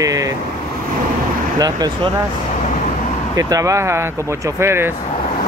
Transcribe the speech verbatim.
Eh, las personas que trabajan como choferes